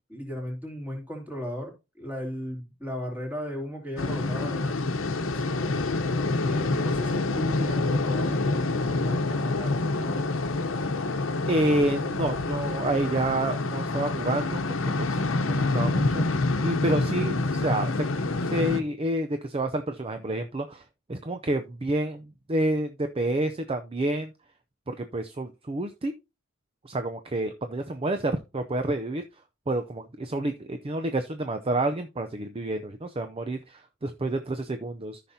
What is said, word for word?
literalmente un buen controlador. La, el- la barrera de humo que ella colocaba es increíble. No sé si tú has probado alguna vez jugar ese juego. Eh, no, yo ahí ya no estaba jugando porque pues no me gustaba mucho. Y, pero sí, o sea, sé, sé, eh, de qué se basa el personaje. Por ejemplo, es como que bien de D P S también, porque pues su, su ulti, o sea, como que cuando ella se muere se se puede revivir, pero como que es obli- eh, tiene obligación de matar a alguien para seguir viviendo, si no se va a morir después de trece segundos.